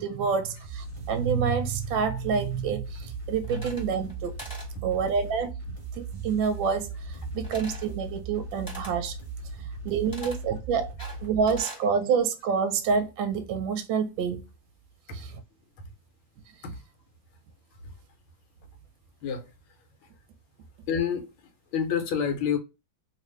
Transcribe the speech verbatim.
the words, and you might start like a repeating them too. Over a time, this inner voice becomes the negative and harsh. Living with such a voice causes constant and the emotional pain. Yeah. In interstellarly